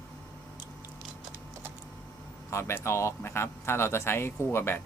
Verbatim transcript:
ถอดแบตออกนะครับถ้าเราจะใช้คู่กับแบต